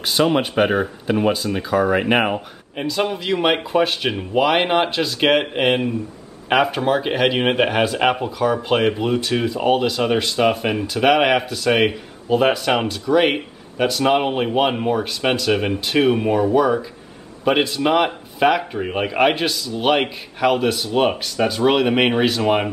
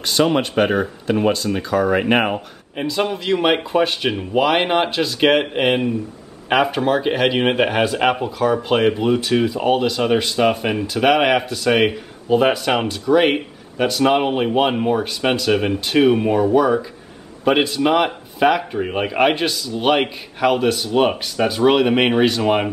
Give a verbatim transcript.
so much better than what's in the car right now. And some of you might question, why not just get an aftermarket head unit that has Apple CarPlay, Bluetooth, all this other stuff? And to that I have to say, well, that sounds great. That's not only one, more expensive, and two, more work, but it's not factory. Like, I just like how this looks. That's really the main reason why I'm